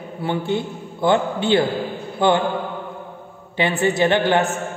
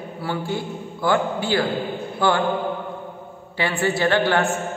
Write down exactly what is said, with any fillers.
monkey और dear, और ten से ज़्यादा ग्लास